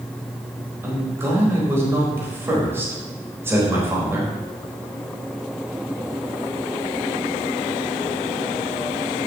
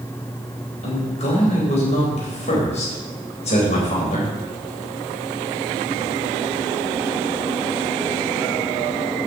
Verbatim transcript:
I'm glad it was not the first, said my father.